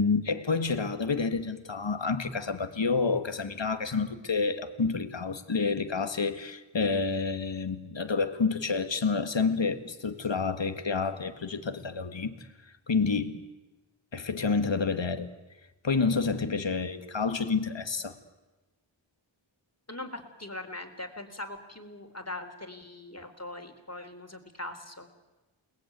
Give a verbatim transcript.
E poi c'era da vedere in realtà anche Casa Batio, Casa Milà, che sono tutte appunto le, caus- le- le case eh, dove appunto c'è- ci sono sempre strutturate, create, progettate da Gaudì, quindi effettivamente era da vedere. Poi non so se a te piace il calcio e ti interessa. Non particolarmente, pensavo più ad altri autori, tipo il Museo Picasso.